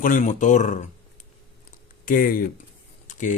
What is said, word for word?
con el motor que, que